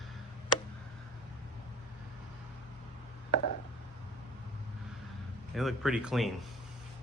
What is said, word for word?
They look pretty clean.